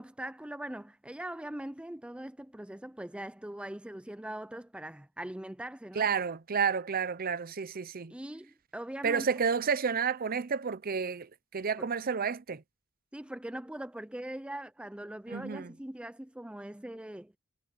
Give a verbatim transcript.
obstáculo. Bueno, ella obviamente en todo este proceso pues ya estuvo ahí seduciendo a otros para alimentarse, ¿no? Claro, claro, claro, claro, sí, sí, sí. Y Pero se obviamente, quedó obsesionada con este porque quería por- comérselo a este. sí, porque no pudo, porque ella cuando lo vio ya se Ujú, sintió así como ese